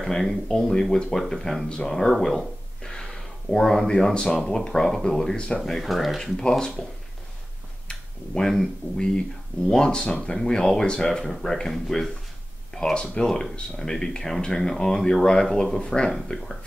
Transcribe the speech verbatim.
reckoning only with what depends on our will, or on the ensemble of probabilities that make our action possible. When we want something, we always have to reckon with possibilities. I may be counting on the arrival of a friend. The